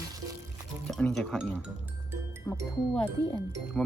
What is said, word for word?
อันนี้จะขายยังมักทั่วที่อัน